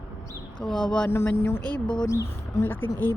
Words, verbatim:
Kawawa naman yung ibon. Ang laking ibon.